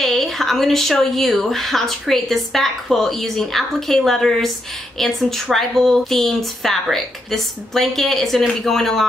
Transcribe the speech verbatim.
Today I'm going to show you how to create this back quilt using applique letters and some tribal themed fabric. This blanket is going to be going along